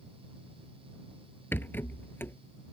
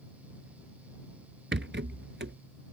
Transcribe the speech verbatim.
(no speech)